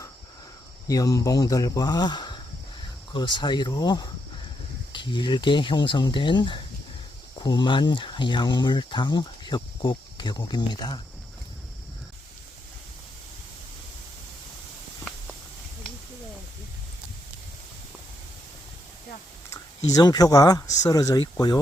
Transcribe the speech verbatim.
연봉들과 그 사이로 길게 형성된 구만 약물탕 협곡 계곡입니다. 이정표가 쓰러져 있고요.